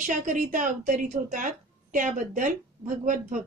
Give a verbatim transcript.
मोक्षाकरिता अवतरित होतात त्याबद्दल भगवत भक्त